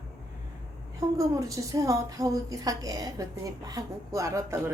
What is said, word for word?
현금으로 주세요. 다 우기 사게. 그랬더니 막 웃고 알았다 그래.